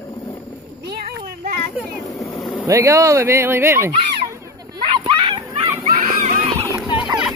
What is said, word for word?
Bentley went back too. Let go of it, Bentley, Bentley.